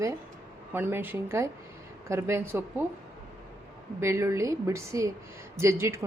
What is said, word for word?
ಒಣಮೆಣ್ಸಿನ್ಕಾಯಿ, ಕರಿಬೇವಿನ ಸೊಪ್ಪು, ಬೆಳ್ಳುಳ್ಳಿ ಬಿಡಿಸಿ ಜಜ್ಜಿಟ್ಕೊಂಡು